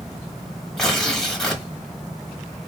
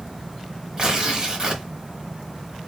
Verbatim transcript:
(no speech)